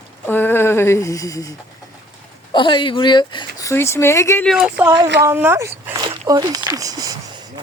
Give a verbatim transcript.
Ay. Ay buraya su içmeye geliyor hayvanlar. Ay.